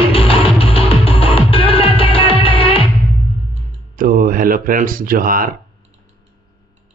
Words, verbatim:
तो hello friends, जोहार।